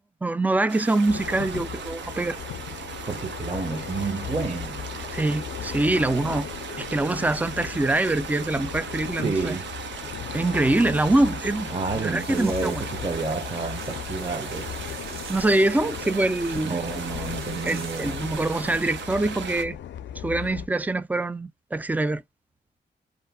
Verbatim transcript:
No, no da que sea un musical, yo creo, a pegar. Porque es que la uno es muy buena. Sí, sí, la uno es que la uno se basó en Taxi Driver, que es de las mejores películas de Sí. la Es increíble, la uno es, Ah, la yo no verdad que es sabía demasiado eso, buena. que se había basado en Taxi Driver. ¿No sabía eso? Que fue el, No, no, no tenía el, ni el- idea. no me acuerdo cómo se llama el director, dijo que sus grandes inspiraciones fueron Taxi Driver.